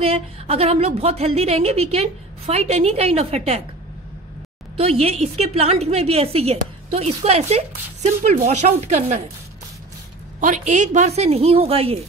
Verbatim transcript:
अगर हम लोग बहुत हेल्दी रहेंगे we can fight any kind of attack. तो ये इसके प्लांट में भी ऐसे ही है। तो इसको ऐसे सिंपल वॉश आउट करना है और एक बार से नहीं होगा ये,